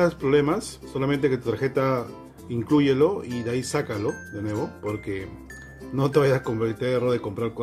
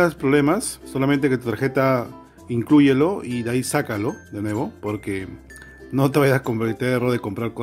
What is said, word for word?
problemas, solamente que tu tarjeta inclúyelo y de ahí sácalo de nuevo, porque no te vayas a cometer el error de comprar cosas